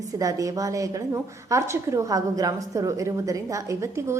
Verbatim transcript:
ದೇವಾಲಯಗಳನ್ನು ಅರ್ಚಕರು ಹಾಗೂ ಗ್ರಾಮಸ್ಥರು ಇರುವುದರಿಂದ ಇವತ್ತಿಗೂ